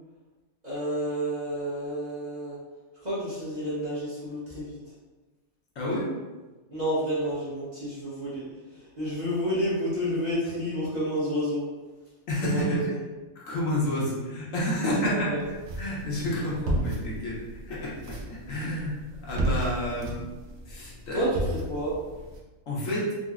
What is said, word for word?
Euh... Je crois que je choisirais de nager sous l'eau très vite. Ah ouais? Non, vraiment, j'ai menti, je veux voler. Je veux voler, poto, je veux être libre comme un oiseau. Comme un oiseau. Je comprends, mais t'inquiète. Ah bah... Toi, tu ferais quoi? En fait,